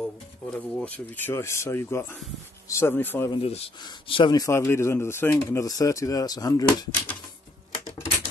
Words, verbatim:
or whatever water of your choice. So you've got seventy-five under the seventy-five litres under the sink, another thirty there, that's one hundred.